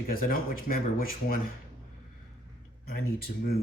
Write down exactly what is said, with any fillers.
because I don't remember which one I need to move.